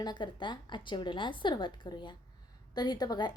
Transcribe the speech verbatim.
करता आजच्या व्हिडिओला सुरुवात करूया। तर इथं बघा